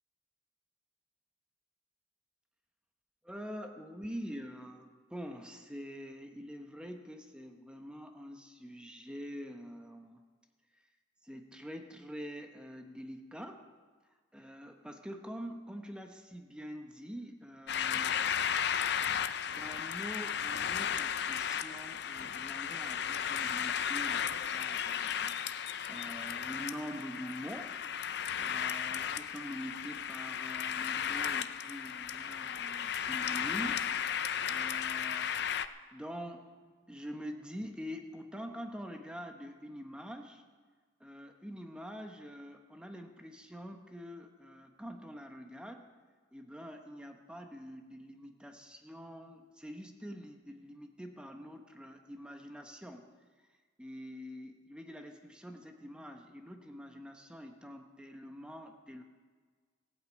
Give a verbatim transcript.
Heu, oui, heu, bon, c'est il est vrai que c'est vraiment un sujet, hem, c'est très, très, heu, délicat, heu, parce que comme comme tu l'as si bien dit, hem, dans nos dans nos expressions, heu, de langage, nous sommes limités par, heu, le nombre de mots, heu, nous sommes limités par, heu, les mots et puis, heu, leur, heu, synonyme. Heu, donc je me dis et pourtant quand on regarde une image, heu, une image, heu, on a l'impression que, heu, quand on la regarde et ben, il n'y a pas de de limitation, c'est juste li limité par notre imagination et je vais dire la description de cette image et notre imagination étant tellement tel